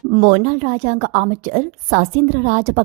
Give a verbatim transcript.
முன்னாள் ராஜாங்க அமைச்சர் சசீந்திர ராஜபக்ச